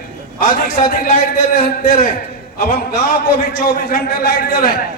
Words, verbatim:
अधिक से अधिक लाइट दे रहे दे रहे अब हम गांव को भी चौबीस घंटे लाइट दे रहे हैं।